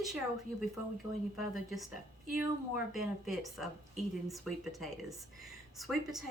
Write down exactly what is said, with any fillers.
To share with you before we go any further just a few more benefits of eating sweet potatoes. Sweet potatoes